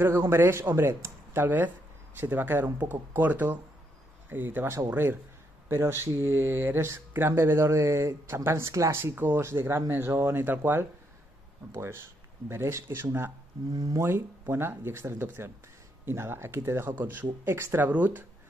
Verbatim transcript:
Creo que con Beres, hombre, tal vez se te va a quedar un poco corto y te vas a aburrir. Pero si eres gran bebedor de champáns clásicos, de Gran Maison y tal cual, pues Beres es una muy buena y excelente opción. Y nada, aquí te dejo con su Extra Brut,